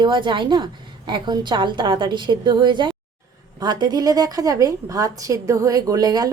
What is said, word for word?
দেওয়া যায় না, এখন চাল তাড়াতাড়ি সেদ্ধ হয়ে যায়। ভাতে দিলে দেখা যাবে ভাত সেদ্ধ হয়ে গলে গেল,